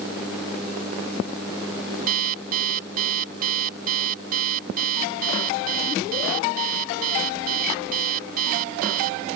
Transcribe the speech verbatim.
(no speech)